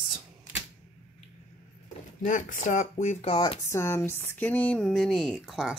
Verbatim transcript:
Next up, we've got some Skinny Mini classic.